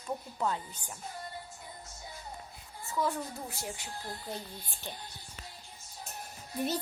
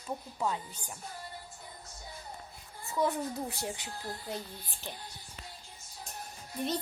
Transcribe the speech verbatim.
покупаюся. Схожу в душ, якщо по-українськи. Дивіться.